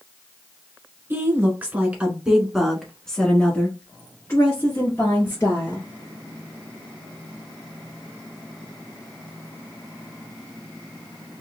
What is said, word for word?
He looks like a big bug, said another. Dresses in fine style.